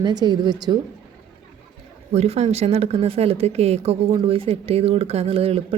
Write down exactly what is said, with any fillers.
അങ്ങനെ ചെയ്തു വെച്ചു. ഒരു ഫംഗ്ഷൻ നടക്കുന്ന സ്ഥലത്ത് കേക്കൊക്കെ കൊണ്ടുപോയി സെറ്റ് ചെയ്ത് കൊടുക്കുക എന്നുള്ളത് എളുപ്പം